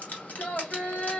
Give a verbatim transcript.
Stop it!